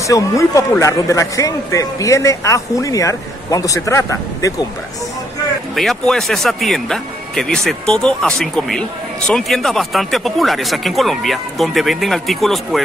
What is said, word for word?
Muy popular donde la gente viene a julinear cuando se trata de compras. Vea pues esa tienda que dice todo a cinco mil. Son tiendas bastante populares aquí en Colombia donde venden artículos pues